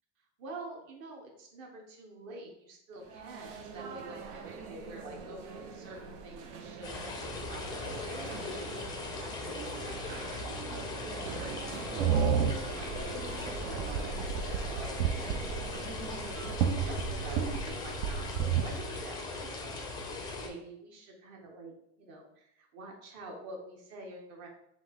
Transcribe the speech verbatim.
Well, you know, it's never too late, you still can, 'cause that way, like, even if they were like, "Okay, certain things we should actually not do," you can still ask them to do it, or you can just let them know that, "Hey, um, you know, we might decide that we might not like to do that, but, um, maybe we should kinda, like, you know, watch out what we say around"